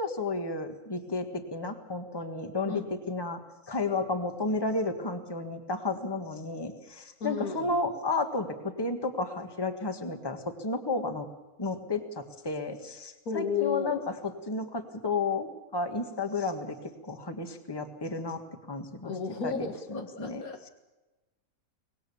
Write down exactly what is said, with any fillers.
そういう理系的な本当に論理的な会話が求められる環境にいたはずなのに、うん、なんかそのアートで個展とか開き始めたらそっちの方がの乗ってっちゃって、最近はなんかそっちの活動がインスタグラムで結構激しくやってるなって感じがしてたりしますね。